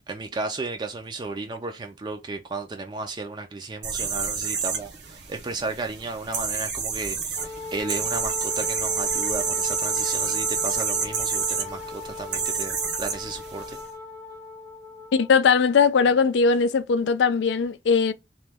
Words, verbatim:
En mi caso y en el caso de mi sobrino, por ejemplo, que cuando tenemos así alguna crisis emocional necesitamos expresar cariño de alguna manera, es como que él es una mascota que nos ayuda con esa transición. No sé si te pasa lo mismo, si vos tenés mascotas también que te dan ese soporte. Sí, totalmente de acuerdo contigo en ese punto también. Eh,